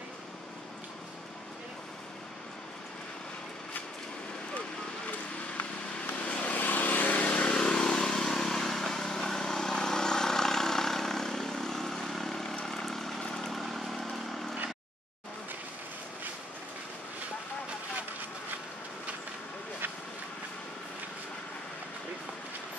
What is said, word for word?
(no speech)